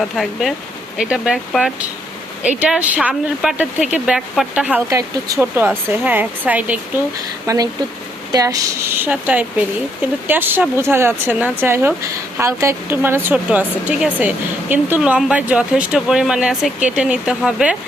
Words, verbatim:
থাকবে। এটা back part, এইটার সামনের পার্টের থেকে ব্যাক পার্টটা হালকা একটু ছোট আছে। হ্যাঁ, এক সাইডে একটু মানে একটু ট্যাসা টাইপেরই, কিন্তু ট্যাসা বোঝা যাচ্ছে না, যাই হোক হালকা একটু মানে ছোট আছে, ঠিক আছে, কিন্তু লম্বায় যথেষ্ট পরিমাণে আছে, কেটে নিতে হবে।